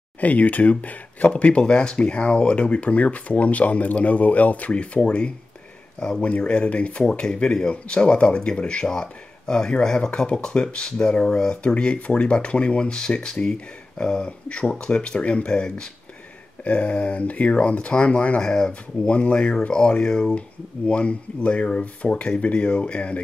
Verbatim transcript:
Hey YouTube, a couple people have asked me how Adobe Premiere performs on the Lenovo L three forty uh, when you're editing four K video, so I thought I'd give it a shot. Uh, here I have a couple clips that are uh, thirty-eight forty by twenty-one sixty, uh, short clips, they're M P E Gs. And here on the timeline I have one layer of audio, one layer of four K video, and a